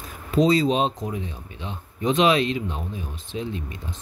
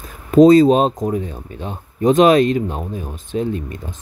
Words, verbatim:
보이와 거래대합니다. 여자의 이름 나오네요. 셀리입니다.